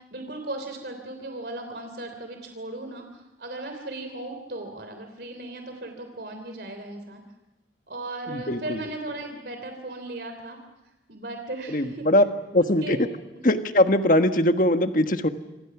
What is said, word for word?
बिल्कुल कोशिश करती हूँ कि वो वाला कॉन्सर्ट कभी छोड़ूँ ना, अगर मैं फ्री हूँ तो, और अगर फ्री नहीं है तो फिर तो कौन ही जाएगा इंसान। और फिर बिल्कुल, मैंने बिल्कुल। थोड़ा एक बेटर फ़ोन लिया था, बट अरे! बड़ा अच्छा सुन उसके के कि आपने पुरानी चीज़ों को मतलब पीछे छोड़